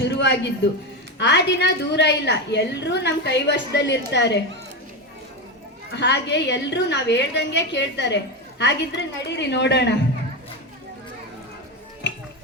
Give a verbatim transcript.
ಶುರುವಾಗಿದ್ದು. ಆ ದಿನ ದೂರ ಇಲ್ಲ, ಎಲ್ಲರೂ ನಮ್ಮ ಕೈವಶದಲ್ಲಿರ್ತಾರೆ. ಹಾಗೆ ಎಲ್ಲರೂ ನಾವು ಹೇಳ್ದಂಗೆ ಕೇಳ್ತಾರೆ. ಹಾಗಿದ್ರೆ ನಡೀರಿ ನೋಡೋಣ.